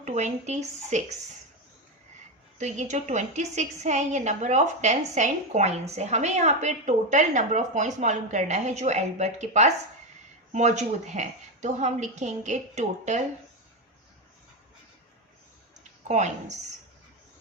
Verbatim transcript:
Twenty six. तो ये जो ट्वेंटी सिक्स है ये number of ten cent coins है। हमें यहाँ पे टोटल नंबर ऑफ कॉइन्स मालूम करना है जो एल्बर्ट के पास मौजूद हैं। तो हम लिखेंगे टोटल कॉइन्स।